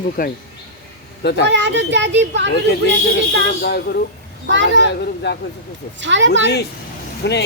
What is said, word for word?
বুকাই কোথায় ওই আদর দাদি বাবার উপরে যদি দাম দয়া করুক বাবা দয়া করুক যা কইছো কইছো বুঝিস শুনে